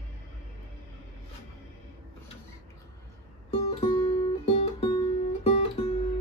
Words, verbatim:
(no speech)